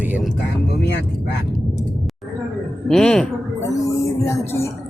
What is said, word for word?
เห็นการบ่มีอธิบายอืมเรื่องที่